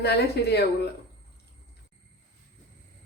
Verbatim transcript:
എന്നാലേ ശരിയാവുള്ളൂ.